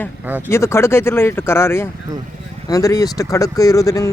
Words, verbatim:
ಇದು ಖಡಕ್ ಐತಿಲ್ಲ ಇಷ್ಟು ಕರಾರಿ ಅಂದ್ರೆ ಇಷ್ಟು ಖಡಕ್ ಇರೋದ್ರಿಂದ